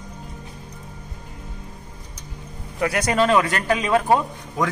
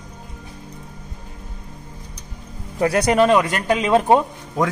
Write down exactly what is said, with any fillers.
तो जैसे इन्होंने हॉरिजॉन्टल लीवर को